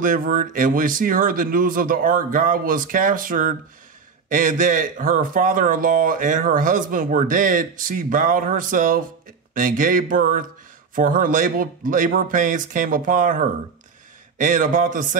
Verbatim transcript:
delivered, and when she heard the news of the ark, God was captured, and that her father-in-law and her husband were dead, she bowed herself and gave birth, for her labor, labor pains came upon her. And about the same